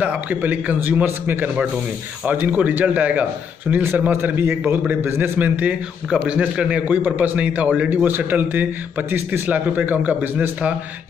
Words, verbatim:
आपके पहले कंज्यूमर्स में कन्वर्ट होंगे और जिनको रिजल्ट आएगा। सुनील शर्मा सर भी एक बहुत बड़े बिजनेसमैन थे, उनका बिजनेस करने का कोई पर्पस नहीं था, ऑलरेडी वो सेटल थे, पच्चीस तीस लाख रुपए का उनका बिजनेस था,